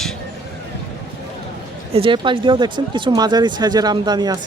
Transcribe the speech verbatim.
এই যে পাশ দিয়েও দেখছেন কিছু মাঝারি সাইজের আমদানি আছে।